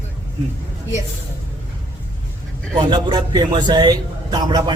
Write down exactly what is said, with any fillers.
Yes. कोल्हापुरात famous आहे तांबडा